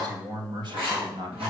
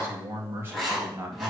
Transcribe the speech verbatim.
warren mercer did not